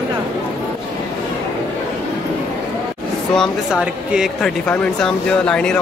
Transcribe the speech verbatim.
सो आमकां सारकी एक थर्टी फायव मिनिट्स आमचे लायनीर